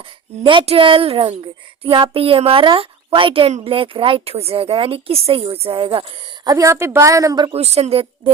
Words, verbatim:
Natural रंग। तो यहाँ पे ये हमारा व्हाइट एंड ब्लैक राइट हो जाएगा, यानी कि सही हो जाएगा। अब यहाँ पे बारह नंबर क्वेश्चन दे, दे